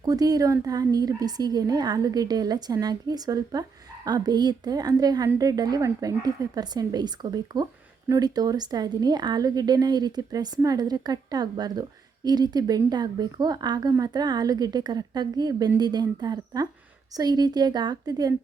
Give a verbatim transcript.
ಕುದಿ ಇರೋಂತಹ ನೀರು ಬಿಸಿಗೇ ಆಲೂಗೆಡ್ಡೆ ಎಲ್ಲ ಚೆನ್ನಾಗಿ ಸ್ವಲ್ಪ ಬೇಯುತ್ತೆ. ಅಂದರೆ ಹಂಡ್ರೆಡಲ್ಲಿ ಒಂದು ಟ್ವೆಂಟಿ ಫೈವ್ ಪರ್ಸೆಂಟ್ ಬೇಯಿಸ್ಕೋಬೇಕು. ನೋಡಿ ತೋರಿಸ್ತಾ ಇದ್ದೀನಿ. ಆಲೂಗೆಡ್ಡೆನ ಈ ರೀತಿ ಪ್ರೆಸ್ ಮಾಡಿದ್ರೆ ಕಟ್ ಆಗಬಾರ್ದು, ಈ ರೀತಿ ಬೆಂಡ್ ಆಗಬೇಕು. ಆಗ ಮಾತ್ರ ಆಲೂಗೆಡ್ಡೆ ಕರೆಕ್ಟಾಗಿ ಬೆಂದಿದೆ ಅಂತ ಅರ್ಥ. ಸೊ ಈ ರೀತಿಯಾಗಿ ಆಗ್ತಿದೆ ಅಂತ